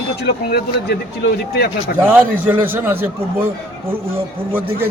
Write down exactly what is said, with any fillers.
ছিল কংগ্রেস দলের যে দিক ছিল ওই দিকটাই আপনার যা রিজলিউশন আছে পূর্ব পূর্ব দিকে